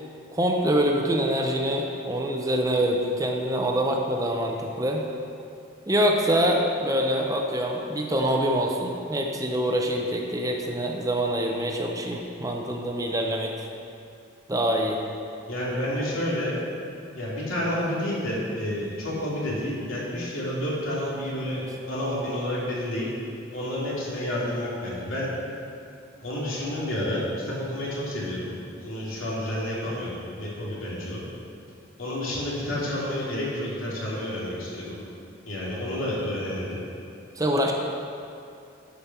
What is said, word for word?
komple böyle bütün enerjini onun üzerine verip kendine adamak mı daha mantıklı? Yoksa böyle atıyorum bir ton hobim olsun, hepsiyle uğraşayım tek tek, hepsine zaman ayırmaya çalışayım mantığında mı ilerlemek daha iyi? Yani bence şöyle, ya bir tane hobi değil de e, çok hobi de değil. Yani üç ya da dört tane hobiyi böyle ana hobin olarak belirleyip onların hepsine yardırmak bence. Ben onu düşündüm bir ara. Kitap okumayı çok seviyorum. Bunu şu an düzenli yapamıyorum. Bir hobi bence o. Onun dışında gitar çalmayı, elektro gitar çalmayı öğrenmek istiyorum. Yani onu da öğrenemedim. Sen uğraş.